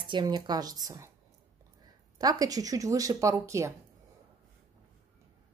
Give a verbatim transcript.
мне кажется. Так и чуть-чуть выше по руке.